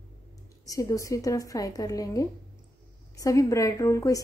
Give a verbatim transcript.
इसे दूसरी तरफ फ्राई कर लेंगे। सभी ब्रेड रोल को